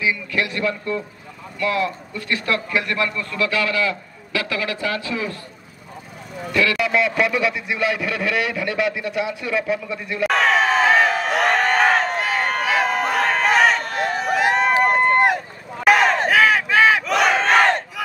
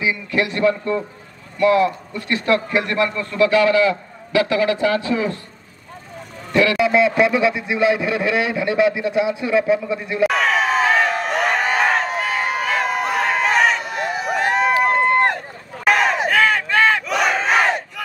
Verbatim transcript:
दिन खेल जीवनको म उत्कृष्ट खेल जीवनको शुभकामना व्यक्त गर्न चाहन्छु। धेरै म प्रमुख अतिथिज्यूलाई धेरै धेरै धन्यवाद दिन चाहन्छु र प्रमुख अतिथिज्यूलाई